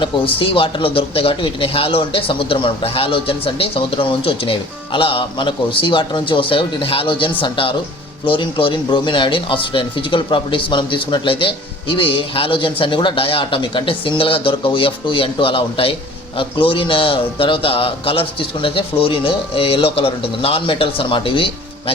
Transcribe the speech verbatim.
మనకు సీ వాటర్లో దొరుకుతాయి కాబట్టి వీటిని హ్యాలో అంటే సముద్రం అనమాట. హ్యాలోజన్స్ అంటే సముద్రం నుంచి వచ్చినాయి. అలా మనకు సీ వాటర్ నుంచి వస్తాయి, వీటిని హ్యాలోజన్స్ అంటారు. Fluorine, chlorine, bromine, iodine, ఆక్సిడైన్. Physical properties మనం తీసుకున్నట్లయితే ఇవి హ్యాలోజన్స్ అన్నీ కూడా డయాటమిక్ అంటే సింగిల్గా దొరకవు, ఎఫ్ టూ ఎన్ టూ అలా ఉంటాయి. క్లోరిన్ తర్వాత కలర్స్ తీసుకున్నట్లయితే ఫ్లోరిన్ ఎల్లో కలర్ ఉంటుంది. నాన్ మెటల్స్ అనమాట ఇవి.